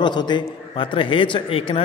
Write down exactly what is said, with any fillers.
होते. मात्र हेच एकनाथ